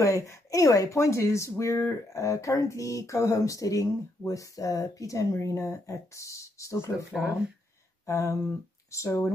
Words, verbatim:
Anyway, anyway, point is we're uh, currently co-homesteading with uh, Peter and Marina at Stillcliffe Farm. Um, so when